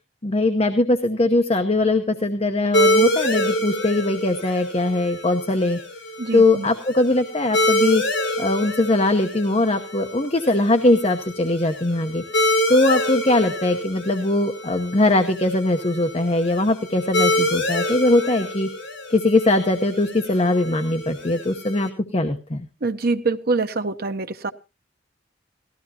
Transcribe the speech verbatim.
भाई मैं भी पसंद कर रही हूँ, सामने वाला भी पसंद कर रहा है और वो होता है ना कि पूछते हैं कि भाई कैसा है, क्या है, कौन-सा लें? जी, तो जी। आपको कभी लगता है आप कभी अ, उनसे सलाह लेती हो और आप उनकी सलाह के हिसाब से चली जाती हैं आगे। तो आपको क्या लगता है कि मतलब वो अ, घर आके कैसा महसूस होता है या वहाँ पे कैसा महसूस होता है? कई बार होता है कि किसी के साथ जाते हो तो उसकी सलाह भी माननी पड़ती है, तो उस समय आपको क्या लगता है? अ, जी, बिल्कुल ऐसा होता है मेरे साथ।